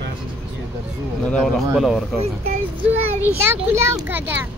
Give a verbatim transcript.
نه دا ولا خپل ورکاو دا کلاو کده